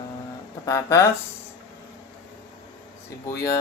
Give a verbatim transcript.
patatas, sibuyas,